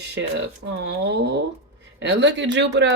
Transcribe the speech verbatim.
Shift. Oh, and look at Jupiter.